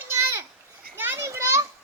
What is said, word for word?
ഞാൻ ഞാൻ ഇവിടെ